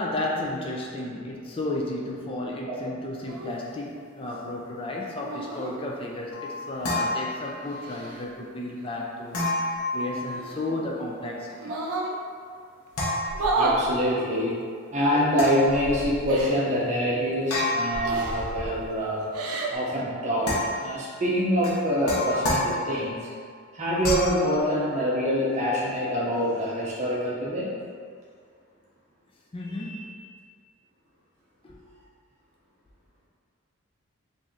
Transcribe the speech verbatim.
That's interesting. It's so easy to fall into simplistic uh, portrayals of historical figures. It's uh, takes a good writer to peel back those layers and show the complexity. Absolutely. And uh, it makes you question the narratives uh, were uh, often taught. Uh, speaking of uh, questionable things, have you ever gotten uh, really passionate about uh, historical topic? Mhm.